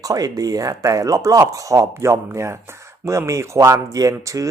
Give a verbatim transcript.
ค่อยดีฮะแต่รอบๆขอบหย่อมเนี่ยเมื่อมีความเย็นชื้น